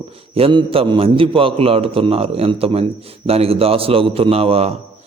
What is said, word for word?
ఎంతమంది పాకులు ఆడుతున్నారు, ఎంతమంది. దానికి దాసులు అవుతున్నావా?